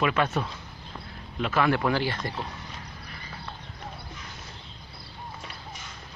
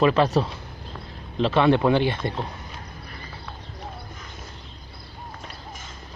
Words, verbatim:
por el paso lo acaban de poner ya seco.